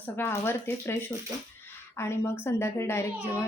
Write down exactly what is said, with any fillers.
सगळं आवरते, फ्रेश होते आणि मग संध्याकाळी डायरेक्ट जेवण